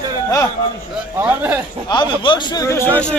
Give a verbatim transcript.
Ha. Abi. Abi boş ver.